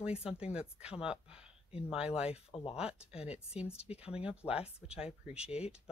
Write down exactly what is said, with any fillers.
definitely something that's come up in my life a lot, and it seems to be coming up less, which I appreciate.